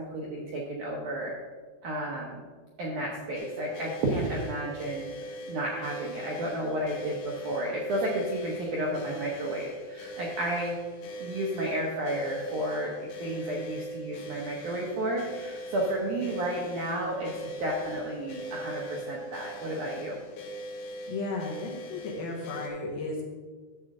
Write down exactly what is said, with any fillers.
completely taken over um, in that space. I, I can't imagine not having it. I don't know what I did before it. It feels like it's even taken over my microwave. Like I use my air fryer for things I used to use my microwave for. So for me right now, it's definitely one hundred percent that. What about you? Yeah, I think the air fryer is